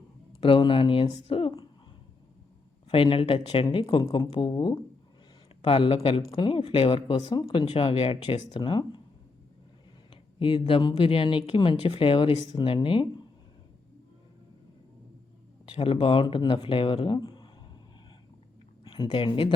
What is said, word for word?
Brown onions final touch అండి. కుంకుమ పువ్వు పాలలో కలుపుకొని ఫ్లేవర్ కోసం కొంచెం అవి యాడ్ చేస్తున్నాం. ఈ దమ్ బిర్యానీకి మంచి ఫ్లేవర్ ఇస్తుందండి, చాలా బాగుంటుంది ఆ ఫ్లేవరు. అంతే అండి.